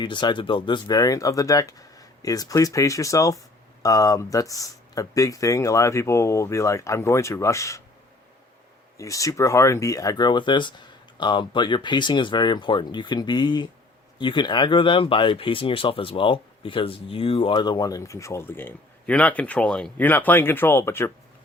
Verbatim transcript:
you decide to build this variant of the deck, is please pace yourself. Um, that's a big thing. A lot of people will be like, I'm going to rush you super hard and be aggro with this, um, but your pacing is very important. You can be, you can aggro them by pacing yourself as well, because you are the one in control of the game. You're not controlling. You're not playing control, but you're